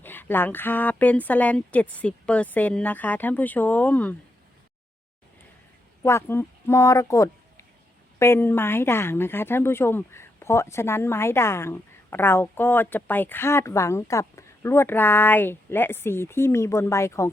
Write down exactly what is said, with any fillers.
หลังคาเป็นสแลน เจ็ดสิบเปอร์เซ็นต์ นะคะท่านผู้ชมกวักมรกตเป็นไม้ด่างนะคะท่านผู้ชมเพราะฉะนั้นไม้ด่างเราก็จะไปคาดหวังกับลวดลายและสีที่มีบนใบของ